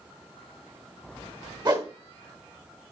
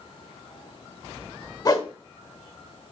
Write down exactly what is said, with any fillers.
(no speech)